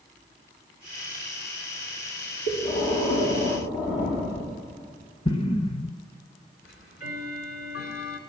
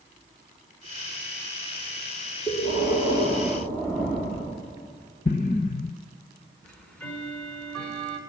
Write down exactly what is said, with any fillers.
(no speech)